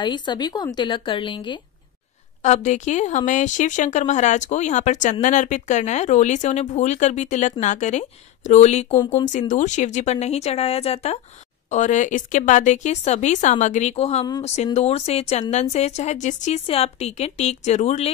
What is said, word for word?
सभी को हम तिलक कर लेंगे। अब देखिए हमें शिव शंकर महाराज को यहाँ पर चंदन अर्पित करना है। रोली से उन्हें भूल कर भी तिलक ना करें। रोली, कुमकुम, सिंदूर शिव जी पर नहीं चढ़ाया जाता। और इसके बाद देखिए सभी सामग्री को हम सिंदूर से, चंदन से, चाहे जिस चीज से आप टीकें, टीक जरूर लें।